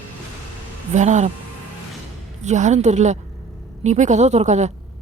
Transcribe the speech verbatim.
வேணாம், யாரும் தெரியல, நீ போய் கதவை திறக்காத.